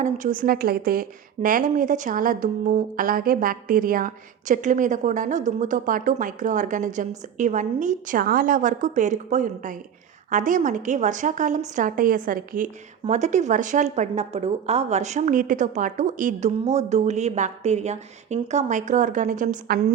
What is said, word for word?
మనం చూసినట్లయితే నేల మీద చాలా దుమ్ము, అలాగే బ్యాక్టీరియా, చెట్ల మీద కూడాను దుమ్ముతో పాటు మైక్రో ఆర్గానిజమ్స్ ఇవన్నీ చాలా వరకు పేరుకుపోయి ఉంటాయి. అదే మనకి వర్షాకాలం స్టార్ట్ అయ్యేసరికి మొదటి వర్షాలు పడినప్పుడు ఆ వర్షం నీటితో పాటు ఈ దుమ్ము, ధూళి, బ్యాక్టీరియా ఇంకా మైక్రో ఆర్గానిజమ్స్ అన్నీ